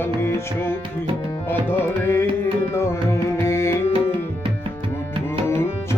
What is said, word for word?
সখী অধরে নয়নে